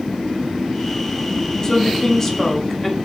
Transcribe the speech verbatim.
So the king spoke, and